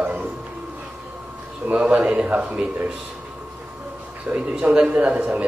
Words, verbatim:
So, mga one and a half meters. So, ito isang ganito natin sa